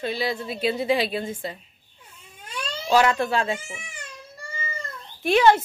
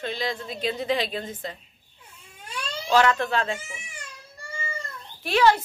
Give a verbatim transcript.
শরীরে যদি গেঞ্জি দেখে গেঞ্জি চায় ওরা তো যা দেখো কি